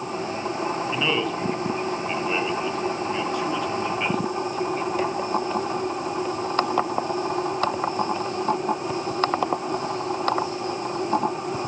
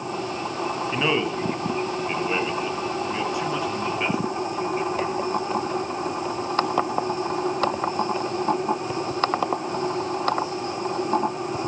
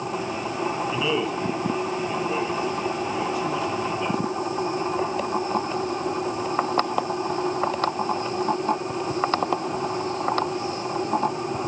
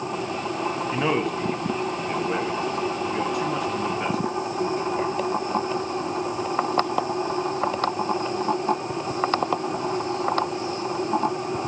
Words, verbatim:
You know, this way we have too much on the back.